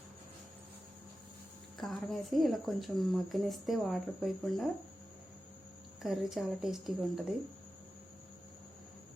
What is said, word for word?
కారం వేసి ఇలా కొంచెం మగ్గనిస్తే వాటర్ పోయకుండా కర్రీ చాలా టేస్టీగా ఉంటుంది.